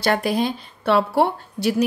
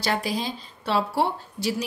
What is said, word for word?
चाहते हैं तो आपको जितनी